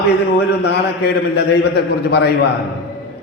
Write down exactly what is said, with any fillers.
ഇതിന് ഒരു നാണക്കേടുമില്ല ദൈവത്തെക്കുറിച്ച് പറയുവാൻ.